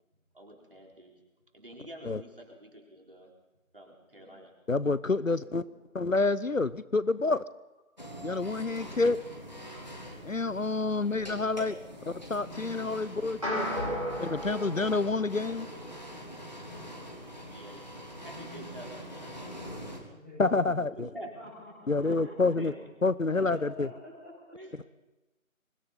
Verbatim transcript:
over the past days. And then he got released uh, like a week or two ago from Carolina. That boy cooked us from last year. He cooked the Bucks. He got a one-hand catch and um made the highlight of the top ten and all this bullshit. And the Panthers down there won the game. Yeah, yeah, they were posting the, posting the hell out of that bitch.